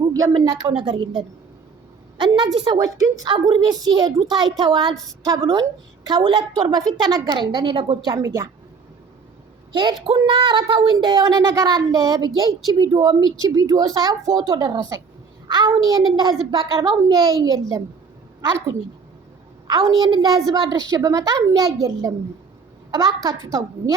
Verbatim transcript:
የምናውቀው ነገር የለንም። እነዚህ ሰዎች ግን ፀጉር ቤት ሲሄዱ ታይተዋል ተብሎኝ ከሁለት ወር በፊት ተነገረኝ ለኔ ለጎጃም ሚዲያ። ሄድኩና ረታው እንደ የሆነ ነገር አለ ብዬ እቺ ቪዲዮ ሚቺ ቪዲዮ ሳይው ፎቶ ደረሰኝ። አሁን ይሄንን ለህዝብ አቀርበው የሚያይ የለም አልኩኝ። አሁን ይሄንን ለህዝብ አድርሼ በመጣ የሚያይ የለም። እባካችሁ ተው።